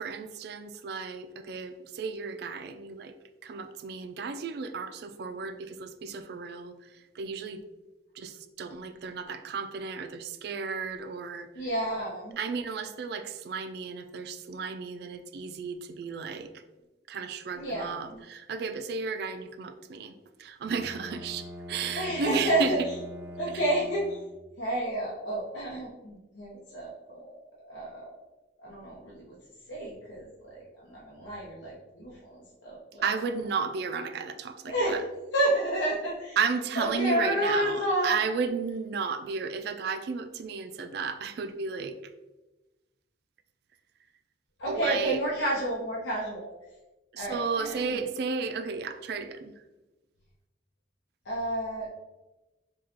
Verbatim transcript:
For instance, like, okay, say you're a guy and you like come up to me, and guys usually aren't so forward because let's be so for real, they usually just don't like, they're not that confident, or they're scared, or yeah. I mean, unless they're like slimy, and if they're slimy, then it's easy to be like kind of shrug yeah. them off. Okay, but say you're a guy and you come up to me. Oh my gosh. Okay. Hey. Uh, oh. Hey, what's up? Uh. uh I don't know really what to say, because, like, I'm not gonna lie, you're, like, beautiful and stuff. But I would not be around a guy that talks like that. I'm telling okay, you right now, I would not be, if a guy came up to me and said that, I would be like... Okay, like, okay, more casual, more casual. So, right. say, say, okay, yeah, try it again. Uh,